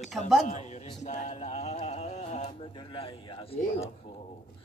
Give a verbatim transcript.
ከባድ ነው።